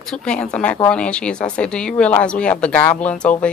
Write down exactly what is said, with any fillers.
Two pans of macaroni and cheese. I said, do you realize we have the goblins over here?